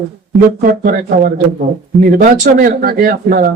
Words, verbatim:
লুটপাট করে খাওয়ার জন্য। নির্বাচনের আগে আপনারা